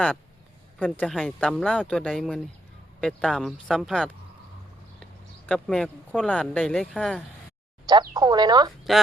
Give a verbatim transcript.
เพิ่นจะให้ตำลาวตัวใดมื้อนี้ไปตามสัมภาษณ์กับแม่โคราชได้เลยค่ะจับคู่เลยเนาะจ้า